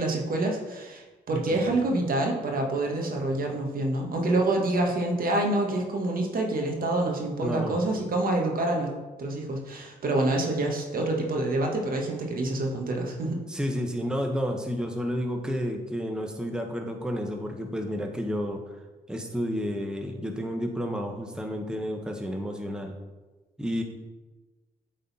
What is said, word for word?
las escuelas, porque es algo vital para poder desarrollarnos bien, ¿no? Aunque luego diga gente, ay, no, que es comunista, que el Estado nos imponga no. cosas y cómo educar a nuestros hijos. Pero bueno, eso ya es otro tipo de debate, pero hay gente que dice esas tonteras. Sí, sí, sí, no, no, sí, yo solo digo que, que no estoy de acuerdo con eso, porque pues mira que yo estudié, yo tengo un diplomado justamente en educación emocional y